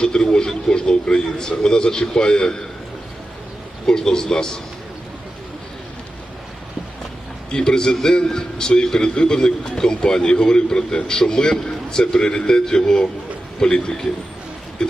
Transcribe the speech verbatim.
що тривожить кожного українця. Вона зачіпає кожного з нас. І президент у своїй передвиборній кампанії говорив про те, що мир – це пріоритет його політики.